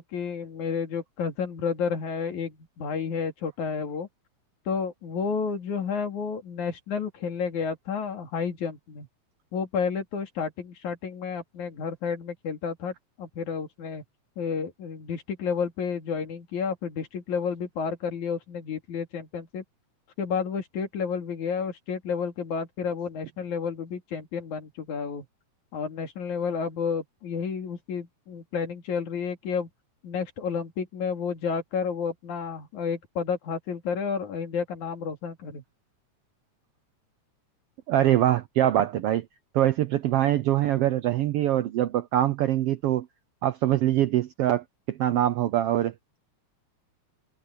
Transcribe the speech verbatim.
कि मेरे जो कजन ब्रदर है, एक भाई है छोटा है वो, तो वो जो है वो नेशनल खेलने गया था हाई जंप में। वो पहले तो स्टार्टिंग स्टार्टिंग में अपने घर साइड में खेलता था, और फिर उसने डिस्ट्रिक्ट लेवल पे ज्वाइनिंग किया, फिर डिस्ट्रिक्ट लेवल भी पार कर लिया, उसने जीत लिया चैंपियनशिप। उसके बाद वो स्टेट लेवल भी गया, और स्टेट लेवल के बाद फिर अब वो नेशनल लेवल पे भी चैंपियन बन चुका है वो। और नेशनल लेवल अब यही उसकी प्लानिंग चल रही है कि अब नेक्स्ट ओलंपिक में वो जाकर वो अपना एक पदक हासिल करे और इंडिया का नाम रोशन करे। अरे वाह, क्या बात है भाई। तो ऐसी प्रतिभाएं जो हैं अगर रहेंगी और जब काम करेंगी तो आप समझ लीजिए देश का कितना नाम होगा। और